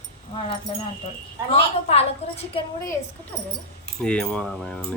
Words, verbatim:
వాడు అట్లనే అంటారు. పాలకూర చికెన్ కూడా వేసుకుంటారు కదా. ఏమో